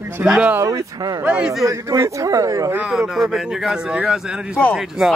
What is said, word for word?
No, we turn. Crazy. We turn. No, no, man. Your guys, your guys' energy's contagious. No.